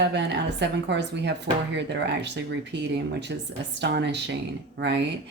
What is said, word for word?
Seven out of seven cards, we have four here that are actually repeating, which is astonishing, right?